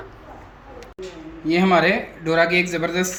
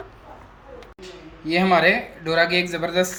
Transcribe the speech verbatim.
ये हमारे डोरा की एक ज़बरदस्त